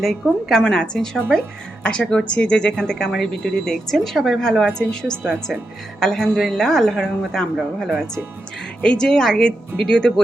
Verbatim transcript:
আসসালামু আলাইকুম, কেমন আছেন সবাই? আশা করছি যে যেখান থেকে আমার এই ভিডিওটি দেখছেন সবাই ভালো আছেন, সুস্থ আছেন। আলহামদুলিল্লাহ, আল্লাহর রহমতে আমরাও ভালো আছি। এই যে আগে ভিডিওতে